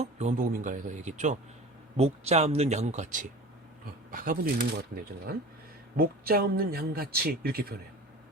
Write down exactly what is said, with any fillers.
요한복음인가에서 얘기했죠. 목자 없는 양같이. 어, 마가복음도 있는 것 같은데요, 저는. 목자 없는 양같이 이렇게 표현해요.